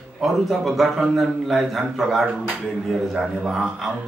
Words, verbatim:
अरू त अब गठबन्धनलाई झन् प्रगाढ रूपले लिएर जाने वहाँ आउँदो